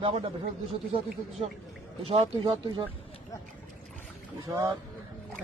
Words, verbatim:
ব্যাপারটা দুশো দুশো দুশো দুশো দুশো দুশো দুশো দুশো